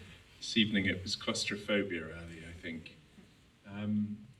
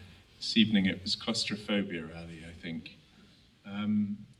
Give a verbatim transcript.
this evening, it was claustrophobia, Ali, I think. Um,